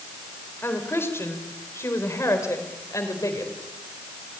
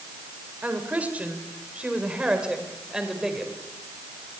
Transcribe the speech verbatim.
As a Christian she was a heretic and a bigot.